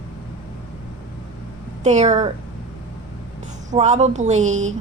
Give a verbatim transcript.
they're probably